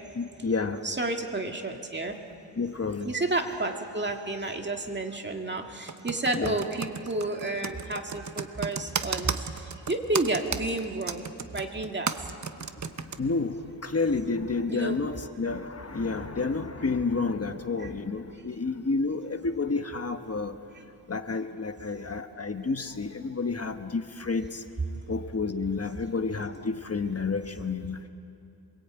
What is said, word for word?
Yeah, Sorry to cut you short here. no You problem. said that particular thing that you just mentioned now. You said, oh, people um, have to focus on it. Do you think they're doing wrong by doing that? No, clearly they, they, they You are know, not they are, yeah, they are not being wrong at all. You know, you, you you know, everybody have uh, like I like I, I I do say everybody have different purpose in life. Everybody have different direction in life.